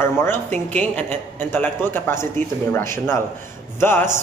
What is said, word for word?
our moral thinking and intellectual capacity to be rational. Thus,